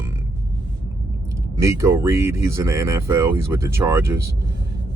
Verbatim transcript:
Nico Reed, he's in the N F L. He's with the Chargers.